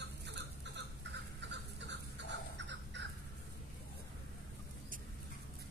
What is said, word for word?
(no speech)